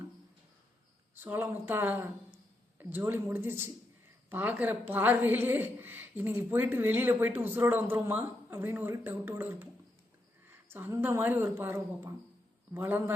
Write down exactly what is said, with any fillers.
சோளமுத்தா ஜோலி முடிஞ்சிருச்சு. பார்க்குற பார்வையிலே இன்றைக்கி போயிட்டு வெளியில் போயிட்டு உசுரோடு வந்துடுமா அப்படின்னு ஒரு டவுட்டோடு இருப்போம். ஸோ அந்த மாதிரி ஒரு பார்வை பார்ப்பாங்க. வளர்ந்தா